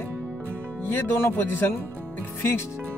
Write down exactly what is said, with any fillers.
ये दोनों पोजीशन एक फिक्स्ड